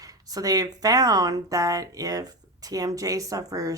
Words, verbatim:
So they found that if T M J sufferers